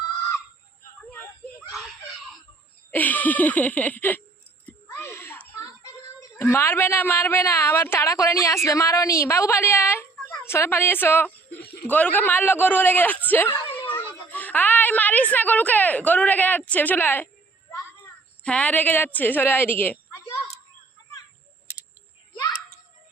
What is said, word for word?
মারবে না মারবে না, আবার তাড়া করে নিয়ে আসবে। মারোনি বাবু, পালিয়ে আয়, সরে পালিয়ে এসো। গরুকে মারলো, গরু রেগে যাচ্ছে। আয় মারিস না গরুকে, গরু রেগে যাচ্ছে, চলে আয়। হ্যাঁ রেগে যাচ্ছে, সরে আয় এদিকে।